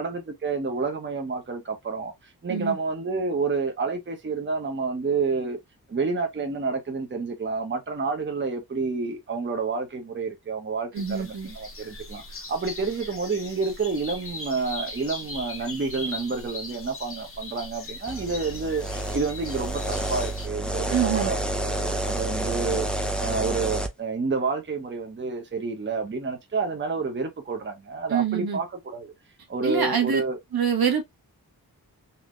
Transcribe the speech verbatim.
நடந்துட்டு இருக்க இந்த உலகமயமாக்கலுக்கு அப்புறம், இன்னைக்கு ம். நம்ம வந்து ஒரு அலைபேசி இருந்தா நம்ம வந்து வெளிநாட்டுல என்ன நடக்குதுன்னு தெரிஞ்சுக்கலாம். மற்ற நாடுகள்ல எப்படி அவங்களோட வாழ்க்கை முறை இருக்கு, அவங்க வாழ்க்கை தரம் ம்ஹ்ஹ்ம். இருக்குன்னு நம்ம தெரிஞ்சுக்கலாம். அப்படி தெரிஞ்சுக்கும்போது இங்க இருக்கிற இளம் அ இளம் நண்பிகள், நண்பர்கள் வந்து என்ன பாங்க பண்றாங்க அப்படின்னா, இது வந்து இது வந்து இங்க ரொம்ப சிறப்பா இருக்கு. இங்க வந்து நல்லா ம்ஹ்ம். இருக்கு. இது வந்து அ ஒரு அ இந்த வாழ்க்கை முறை வந்து சரியில்ல அப்படின்னு நினைச்சுட்டு அது மேல ஒரு வெறுப்பு கொள்றாங்க. அத அப்படி ம்ஹ்ஹ்ம். பார்க்கக்கூடாது. ஒரு இல்ல அது ஒரு ஒரு வெறுப்